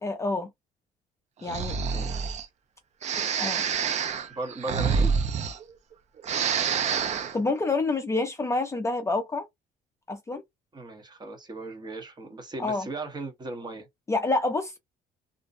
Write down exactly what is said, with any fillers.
اه آه، يعني اه بر- برلماني. طب ممكن نقول انه مش بيعيش في المية عشان ده هيبقى اوقع اصلا. ماشي خلاص، يبقى مش بيعيش في بس بس اه، بيعرف ينزل المية. يعني لا بص،